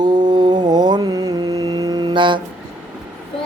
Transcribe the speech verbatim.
هن